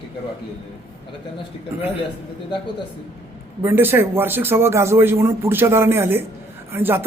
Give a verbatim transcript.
Sticker वाटलेले, आता त्यांना स्टिकर मिळाले असतील तर ते दाखवत असतील. बेंडे साहेब वार्षिक सभा गाजवायची म्हणून पुढच्या दाराने आले आणि जाता